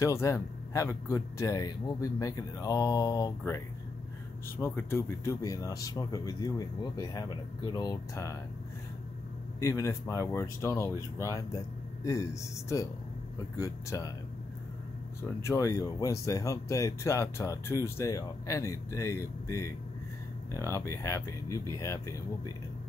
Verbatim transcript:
Till then, have a good day, and we'll be making it all great. Smoke a doobie doobie, and I'll smoke it with you, and we'll be having a good old time. Even if my words don't always rhyme, that is still a good time. So enjoy your Wednesday hump day, Ta-Ta Tuesday, or any day it be. And I'll be happy, and you'll be happy, and we'll be in